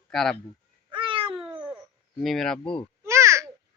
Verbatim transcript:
কার আব্বু? মিমের আব্বু?